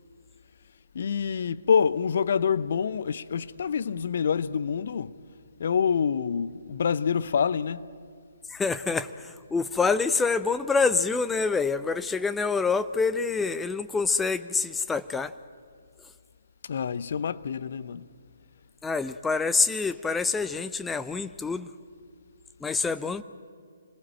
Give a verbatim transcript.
E, pô, um jogador bom, acho, acho que talvez um dos melhores do mundo é o, o brasileiro Fallen, né? O Fallen só é bom no Brasil, né, velho? Agora chega na Europa, ele, ele não consegue se destacar. Ah, isso é uma pena, né, mano? Ah, ele parece, parece a gente, né? Ruim em tudo. Mas só é bom